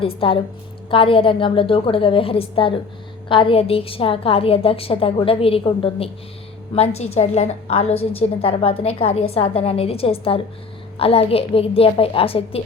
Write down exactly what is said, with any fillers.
ఇస్తారు. కార్యరంగంలో దూకుడుగా వ్యవహరిస్తారు. కార్యదీక్ష కార్యదక్షత కూడా వీరికి ఉంటుంది. మంచి చెడులను ఆలోచించిన తర్వాతనే కార్యసాధన అనేది చేస్తారు. అలాగే విద్యపై ఆసక్తి